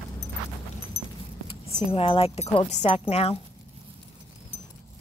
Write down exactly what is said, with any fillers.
See why I like the cul-de-sac now?